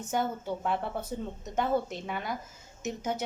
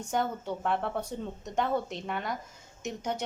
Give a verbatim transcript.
होतो, पापापासून मुक्तता होते. नाना तीर्थाच्या